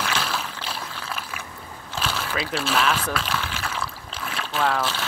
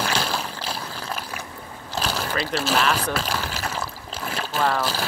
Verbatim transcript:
Frank, they're massive. Wow.